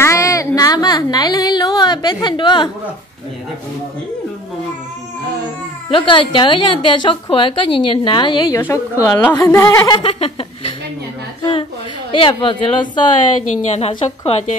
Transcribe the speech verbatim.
ai nam à nãy lên lúa bé thanh đua lúc rồi chở cho tiền số khỏe có nhìn nhìn nào với vụ số khỏe lo nè bây giờ bỏ chỉ lo soi nhìn nhìn hả số khỏe chứ